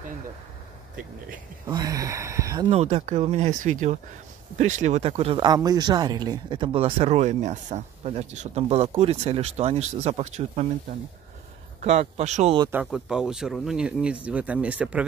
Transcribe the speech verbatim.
Ну, так у меня есть видео. Пришли вот такой раз, а мы жарили. Это было сырое мясо. Подожди, что там была курица или что? Они запах чуют моментально. Как пошел вот так вот по озеру. Ну, не, не в этом месте.